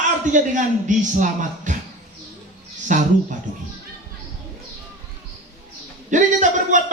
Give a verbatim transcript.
artinya dengan diselamatkan. Sarupadohi. Jadi kita berbuat